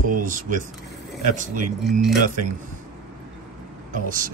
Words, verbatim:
pulls with absolutely nothing else